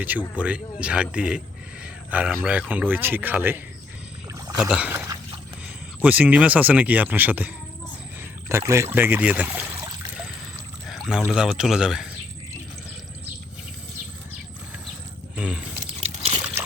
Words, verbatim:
রয়েছে উপরে ঝাঁক দিয়ে, আর আমরা এখন রয়েছি খালে। কাদা কই চিংড়ি মাছ আছে নাকি আপনার সাথে? থাকলে ব্যাগে দিয়ে দেন, না হলে তো আবার চলে যাবে। হুম